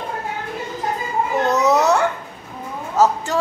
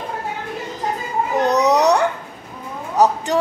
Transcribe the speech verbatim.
O October.